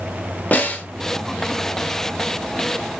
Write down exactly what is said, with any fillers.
(no speech)